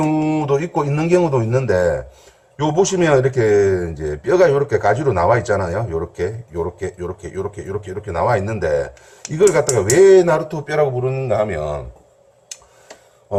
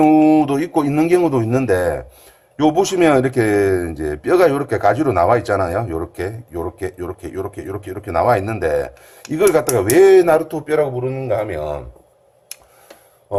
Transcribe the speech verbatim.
경우도 있고 있는 경우도 있는데, 요 보시면 이렇게 이제 뼈가 이렇게 가지로 나와 있잖아요. 요렇게 요렇게 요렇게 요렇게 요렇게 요렇게 나와 있는데, 이걸 갖다가 왜 나루토 뼈라고 부르는가 하면